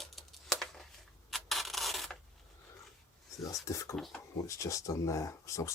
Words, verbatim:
See, that's difficult what it's just done there. So